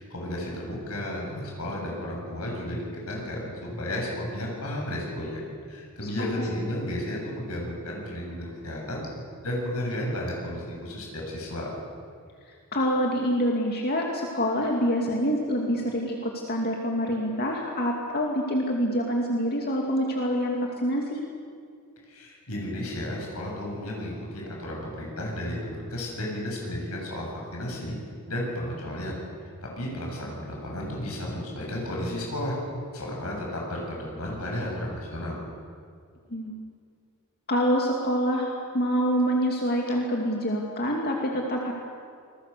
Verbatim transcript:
Komunikasi terbuka antara sekolah dan orang tua juga ditekankan supaya semua pihak paham resikonya. Kebijakan Sepakat sih. seimbang biasanya tuh menggabungkan perlindungan kesehatan dan penghargaan pada kondisi khusus setiap siswa. Kalau di Indonesia, sekolah biasanya lebih sering ikut standar pemerintah atau bikin kebijakan sendiri soal pengecualian vaksinasi. Di Indonesia, sekolah tuh umumnya mengikuti aturan pemerintah dari Kemenkes dan Dinas Pendidikan soal vaksinasi dan pengecualian. Tapi pelaksanaan di lapangan tuh bisa menyesuaikan kondisi sekolah selama tetap berpedoman pada aturan nasional. Hmm. Kalau sekolah mau menyesuaikan kebijakan tapi tetap